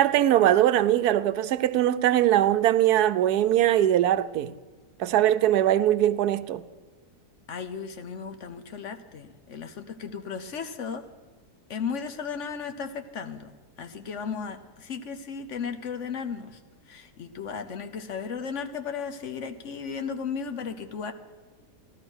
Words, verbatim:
arte innovador, amiga. Lo que pasa es que tú no estás en la onda mía bohemia y del arte. Vas a ver que me va a ir muy bien con esto. Ay, Luis, a mí me gusta mucho el arte. El asunto es que tu proceso es muy desordenado y nos está afectando. Así que vamos a, sí que sí, tener que ordenarnos. Y tú vas a tener que saber ordenarte para seguir aquí viviendo conmigo y para que tú